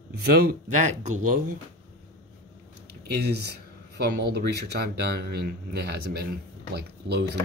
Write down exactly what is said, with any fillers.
Though that glow is, from all the research I've done, I mean, it hasn't been like lows and